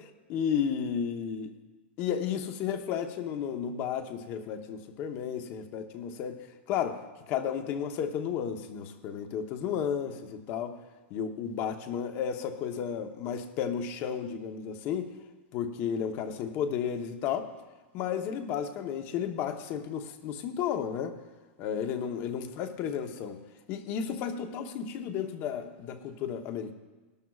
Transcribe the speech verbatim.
E, e, e isso se reflete no, no, no Batman, se reflete no Superman, se reflete em uma série. Claro que cada um tem uma certa nuance, né? O Superman tem outras nuances e tal. E o, o Batman é essa coisa mais pé no chão, digamos assim, porque ele é um cara sem poderes e tal. Mas ele basicamente ele bate sempre no, no sintoma, né? É, ele, não, ele não faz prevenção. E, e isso faz total sentido dentro da, da cultura americana.